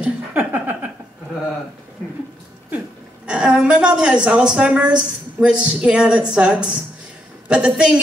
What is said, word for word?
uh, my mom has Alzheimer's, which, yeah, that sucks. But the thing